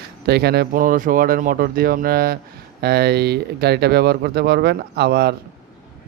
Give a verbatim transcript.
তো এখানে পনেরোশো ওয়াটের মোটর দিয়েও আপনারা এই গাড়িটা ব্যবহার করতে পারবেন। আবার